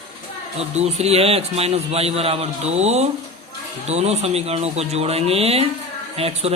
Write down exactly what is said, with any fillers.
और दूसरी है एक्स माइनस वाई बराबर दो। दोनों समीकरणों को जोड़ेंगे, एक्स और